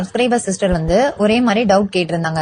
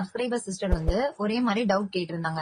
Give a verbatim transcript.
Subscriber sister வந்து ஒரே மாதிரி டவுட் கேட்டிருந்தாங்க.